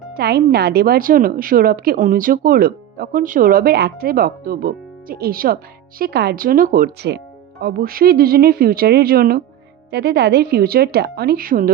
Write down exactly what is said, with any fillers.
Time না দেওয়ার জন্য সৌরভকে অনুযোগ করল, তখন সৌরভের একটাই বক্তব্য যে এসব সে কার জন্য করছে। অবশ্যই দুজনের ফিউচারের জন্য, যাতে তাদের ফিউচারটা অনেক সুন্দর